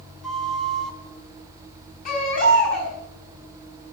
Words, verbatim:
(no speech)